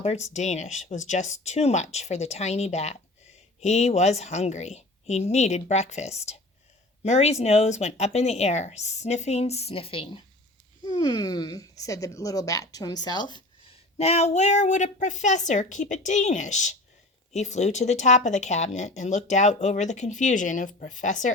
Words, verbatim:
Albert's Danish was just too much for the tiny bat. He was hungry. He needed breakfast. Murray's nose went up in the air, sniffing, sniffing. Hmm, said the little bat to himself. Now where would a professor keep a Danish? He flew to the top of the cabinet and looked out over the confusion of Professor